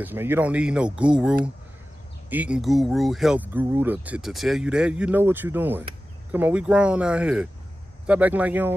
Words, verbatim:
Man, you don't need no guru, eating guru, health guru to, to, to tell you that. You know what you're doing. Come on, we grown out here. Stop acting like you don't